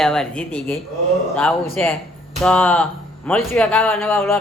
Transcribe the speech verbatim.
વાર જીતી ગઈ તો આવું છે. તો મળશું એક આવા નવા વ્લોગ